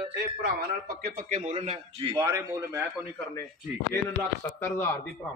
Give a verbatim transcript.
ਇਹ ਭਰਾਵਾਂ ਨਾਲ ਪੱਕੇ ਪੱਕੇ ਮੁੱਲ ਨੇ, ਵਾਰੇ ਮੁੱਲ ਮੈਂ ਕੋ ਨਹੀਂ ਕਰਨੇ। ਤਿੰਨ ਲੱਖ ਸੱਤਰ ਹਜ਼ਾਰ ਦੀ ਭਰਾ